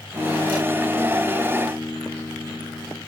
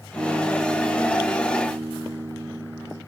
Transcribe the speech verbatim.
(no speech)